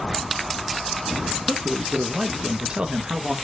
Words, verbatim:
Hopefully it was a light going to tell him how long